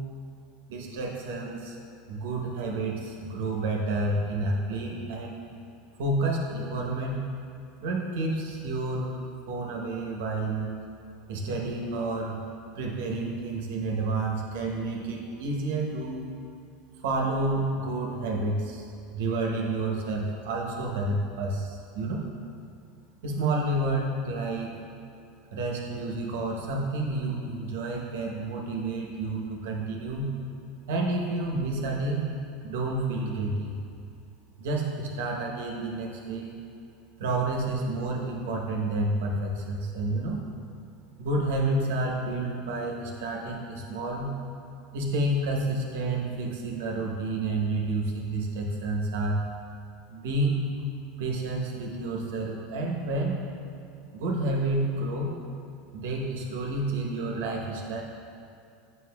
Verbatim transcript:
distractions, good habits grow better in a clean and focused environment. What keeps your phone away while studying or preparing things in advance can make it easier to follow good habits. Rewarding yourself also help us, you know. A small reward like rest music or something you enjoy can motivate you to continue. And if you miss a day, don't feel guilty. Just start again the next day. Progress is more important than perfections, and you know, good habits are built by starting small, staying consistent, fixing a routine, and reducing distractions, are being patient with yourself. And when good habits grow, they slowly change your lifestyle